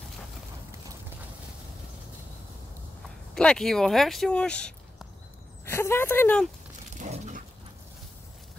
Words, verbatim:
Het lijkt hier wel herfst, jongens. Gaat water in dan?